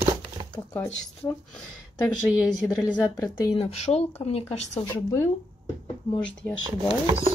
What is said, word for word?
по качеству. Также есть гидролизат протеинов шелка, мне кажется, уже был. Может, я ошибаюсь.